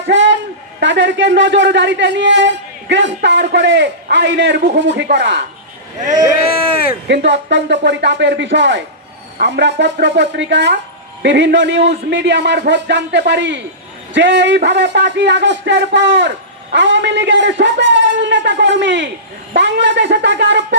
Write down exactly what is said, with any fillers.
তাদেরকে নজরদারিতে নিয়ে গ্রেফতার করে আইনের মুখোমুখি করা। কিন্তু অত্যন্ত পরিতাপের বিষয়, আমরা পত্র পত্রিকা বিভিন্ন নিউজ মিডিয়া মারফত জানতে পারি যে এইভাবে পাঁচই আগস্টের পর আওয়ামী লীগের সকল নেতা কর্মী বাংলাদেশে থাকার